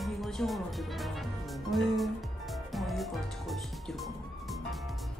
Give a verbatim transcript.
東原ってとこなんだけど、えー、まあ家から近いし行ってるかな。